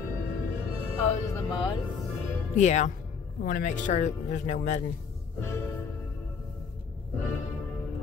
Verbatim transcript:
Oh, is the mud? Yeah. I want to make sure that there's no mud in